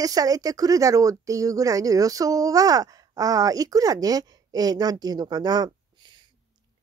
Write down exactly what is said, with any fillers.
されてくるだろうっていうぐらいの予想は、あいくらね、えー、なんていうのかな、